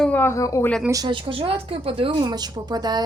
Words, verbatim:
Увага, огляд мішечка жилеткою, подивимо, що попадає.